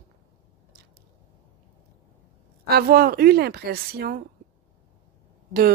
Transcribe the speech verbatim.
avoir eu l'impression